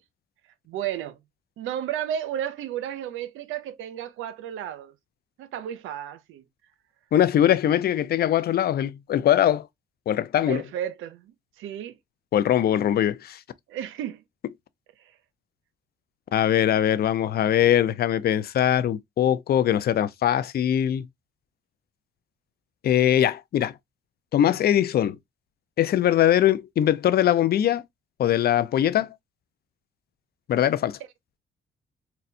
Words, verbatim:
Bueno, nómbrame una figura geométrica que tenga cuatro lados. Eso está muy fácil. Una figura geométrica que tenga cuatro lados, el, el cuadrado, o el rectángulo, Perfecto. Sí. o el rombo, o el romboide. A ver, a ver, vamos a ver, déjame pensar un poco, que no sea tan fácil. Eh, ya, mira, Tomás Edison, ¿es el verdadero in- inventor de la bombilla o de la ampolleta? ¿Verdadero o falso?